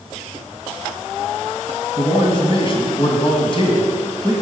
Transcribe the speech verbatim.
For more information or to volunteer,